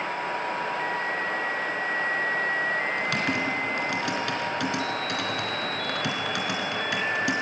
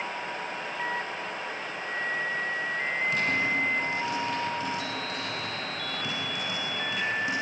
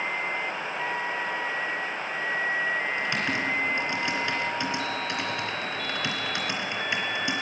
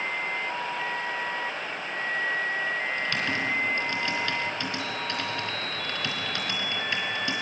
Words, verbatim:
(no speech)